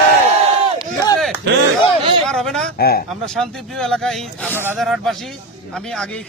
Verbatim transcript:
ঠিক আছে, আর হবে না। আমরা শান্তিপ্রিয় এলাকা, এই আমরা রাজারহাটবাসী, আমি আগেই